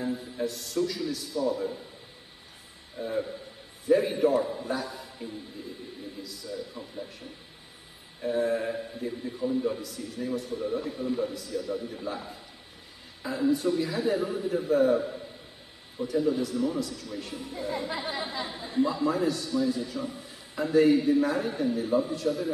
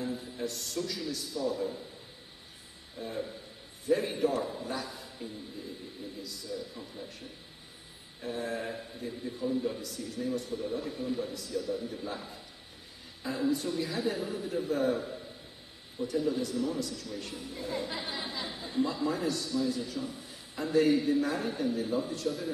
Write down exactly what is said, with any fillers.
And as socialist father, uh, very dark black in, in his uh, complexion. Uh, they, they call him Dadisi. His name was Khodadad. They call him Dadisi, or Dadi the Black. And so we had a little bit of a Otello Desdemona situation. Uh, minus, minus the Trump. And they, they married and they loved each other.